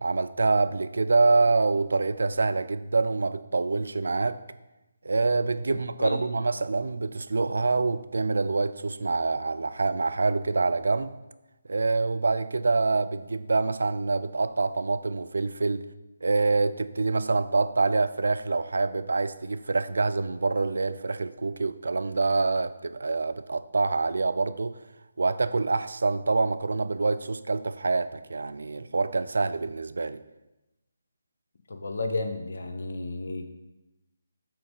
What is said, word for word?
عملتها قبل كده وطريقتها سهلة جدا وما بتطولش معاك. آه، بتجيب مكرونة مثلا بتسلقها وبتعمل الوايت صوص مع على ح- مع حاله كده على جنب. آه، وبعد كده بتجيب بقى مثلا بتقطع طماطم وفلفل. آه، تبتدي مثلا تقطع عليها فراخ لو حابب عايز تجيب فراخ جاهزة من بره اللي هي الفراخ الكوكي والكلام ده، بتبقى بتقطعها عليها برضو. وهتاكل احسن طبق مكرونة بالوايت صوص كلته في حياتك، يعني الحوار كان سهل بالنسبة لي. طب والله جامد يعني.